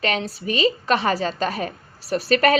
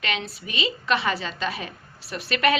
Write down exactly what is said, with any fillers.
Tense भी कहा जाता है। सबसे पहले